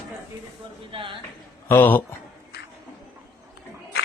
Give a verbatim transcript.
हो हो.